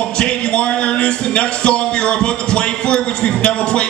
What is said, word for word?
January, introduce the next song we are about to play for it, which we've never played.